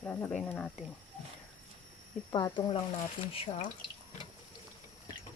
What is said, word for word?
lalagay na natin. Ipatong lang natin siya.